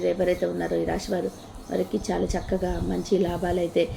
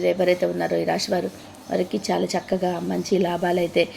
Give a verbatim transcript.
ఎవరైతే ఉన్నారో ఈ రాశి వారు వారికి చాలా చక్కగా మంచి లాభాలు అయితే